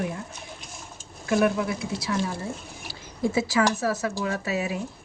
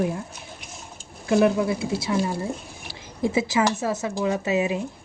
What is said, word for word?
Colour बघा किती छान आलाय. इथे छानसा असा गोळा तयार आहे.